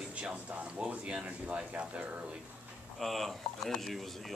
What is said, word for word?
jumped on him. What was the energy like out there early? Uh, energy was, you know,